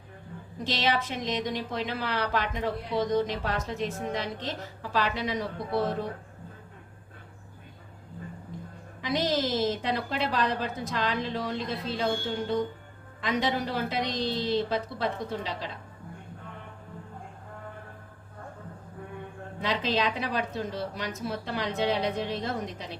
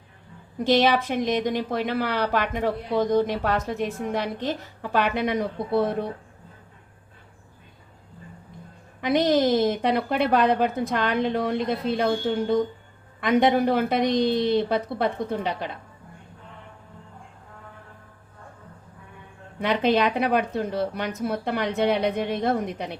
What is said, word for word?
ఇంకే ఆప్షన్ లేదు. నేను పోయినా మా పార్ట్నర్ ఒప్పుకోదు, నేను పాస్ట్లో చేసిన దానికి మా పార్ట్నర్ నన్ను ఒప్పుకోరు అని తను ఒక్కడే బాధపడుతుంది. చాలా లోన్లీగా ఫీల్ అవుతుండు. అందరుండి ఒంటరి బతుకు బతుకుతుండు. అక్కడ నరక యాతన పడుతుండు. మనసు మొత్తం అలజడి అలజడిగా ఉంది తనకి.